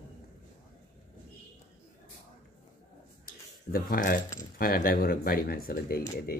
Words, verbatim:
The fire, fire driver of body man, so they, they